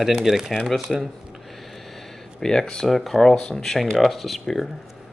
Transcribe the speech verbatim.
I didn't get a canvas in. V X uh, Carlson Shane Gostisbehere.